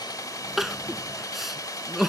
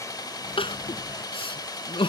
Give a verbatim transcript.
No.